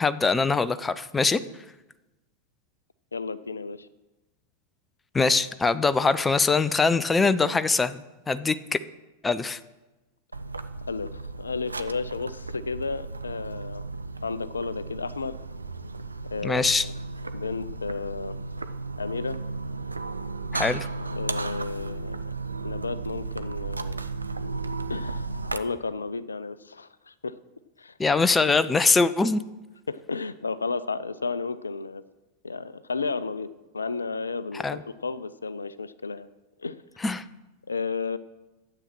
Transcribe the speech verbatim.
هبدأ انا انا هقول لك حرف. ماشي. يلا ادينا يا باشا. ماشي، هبدأ بحرف مثلا، خلينا خلينا نبدأ بحاجة سهلة. هديك ألف. ألف. ألف يا باشا، بص كده آه. عندك ولد أكيد أحمد. آه. ماشي. بنت آه. أميرة. حلو. آه. نبات ممكن آه، أقول لك أرنبيط يعني بس. يا عم شغال نحسبهم. طب خلاص، ع- ثواني ممكن آه، يعني خليها أرنبيط مع إن هي حلو. بال- بالقاف، بس يلا مش مشكلة يعني. آه.